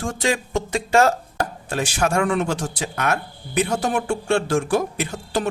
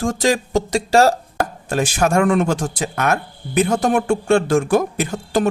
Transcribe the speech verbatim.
two হচ্ছে প্রত্যেকটা, তাহলে সাধারণ অনুপাত হচ্ছে আর, বৃহত্তম টুকরার দৈর্ঘ্য বৃহত্তম